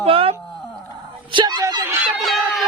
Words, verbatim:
Pop!